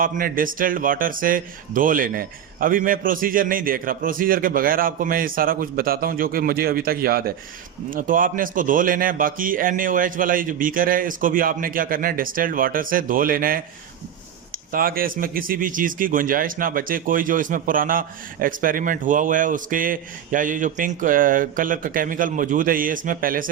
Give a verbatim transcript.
आपने distilled water से धो लेने। अभी मैं प्रोसीजर नहीं देख रहा, प्रोसीजर के बगैर आपको मैं सारा कुछ बताता हूँ जो कि मुझे अभी तक याद है। तो आपने इसको धो लेना है। बाकी एन ए ओ एच वाला ये जो बीकर है इसको भी आपने क्या करना है, डिस्टिल्ड वाटर से धो लेना है ताकि इसमें किसी भी चीज़ की गुंजाइश ना बचे। कोई जो इसमें पुराना एक्सपेरिमेंट हुआ हुआ है उसके या ये जो पिंक कलर का केमिकल मौजूद है ये इसमें पहले से